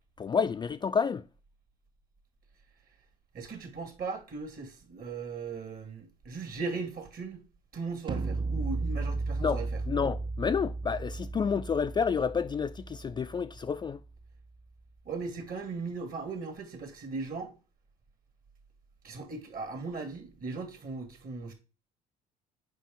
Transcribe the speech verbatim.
pour moi, il est méritant quand même. Est-ce que tu penses pas que c'est euh, juste gérer une fortune, tout le monde saurait le faire, ou une majorité de personnes non, sauraient le faire? Non, mais non. Bah, si tout le monde saurait le faire, il n'y aurait pas de dynastie qui se défont et qui se refont. Ouais, mais c'est quand même une minorité. Enfin, oui, mais en fait, c'est parce que c'est des gens qui sont, à mon avis, les gens qui font, qui font